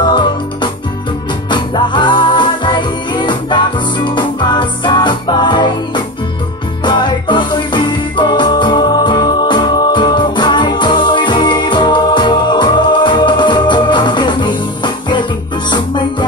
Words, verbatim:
Lahat ay indak sumasabay. Kahit toto'y bibo, kahit toto'y bibo. Galing, galing ko sumaya.